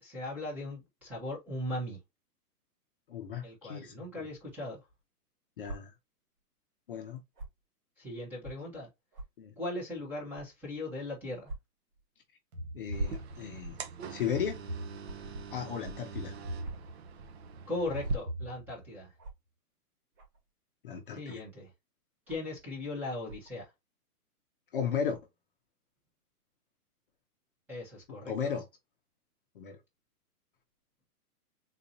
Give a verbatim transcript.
se habla de un sabor umami, umami. El cual nunca había escuchado. Ya. Bueno. Siguiente pregunta. Sí. ¿Cuál es el lugar más frío de la Tierra? Eh, eh, ¿Siberia? Ah, o la Antártida. Correcto, la Antártida. La Antártida. Siguiente. ¿Quién escribió la Odisea? Homero. Eso es correcto. Homero. Homero.